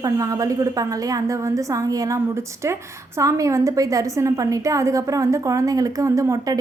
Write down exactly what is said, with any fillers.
பண்ணுவாங்க, பலி கொடுப்பாங்க இல்லையா, அந்த வந்து சாங்கியெல்லாம் முடிச்சுட்டு சாமியை வந்து போய் தரிசனம் பண்ணிவிட்டு அதுக்கப்புறம் வந்து குழந்தைங்களுக்கு வந்து மொட்டை